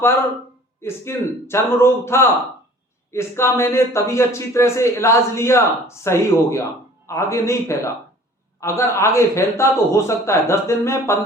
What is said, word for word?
पर स्किन चर्म रोग था, इसका मैंने तभी अच्छी तरह से इलाज लिया, सही हो गया, आगे नहीं फैला। अगर आगे फैलता तो हो सकता है दस दिन में